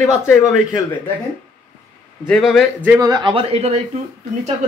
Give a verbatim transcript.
বাচ্চা এইভাবেই খেলবে। দেখেন যেভাবে যেভাবে আবার এটার একটু একটু নিচা করে